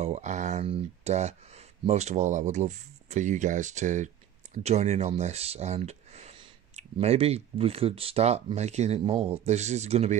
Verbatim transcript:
And uh, most of all, I would love for you guys to join in on this, and maybe we could start making it more. This is going to be